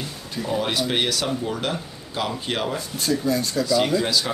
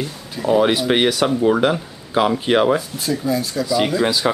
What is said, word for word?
और इस पे ये सब गोल्डन काम किया हुआ है, सीक्वेंस का काम सीक्वेंस का